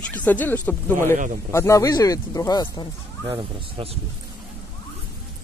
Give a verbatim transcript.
Садили, чтобы думали, да, одна выживет, другая останется. Рядом просто сразу.